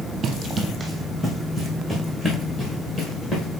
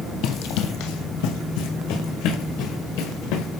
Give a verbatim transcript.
(no speech)